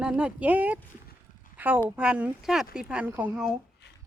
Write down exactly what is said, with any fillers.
นั่นน่ะเจ็ดเผ่าพันธุ์ชาติพันธุ์ของเฮา